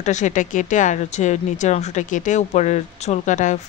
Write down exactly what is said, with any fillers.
সেটা কেটে আর হচ্ছে নিচের অংশটা কেটে উপরের ছোলকাটা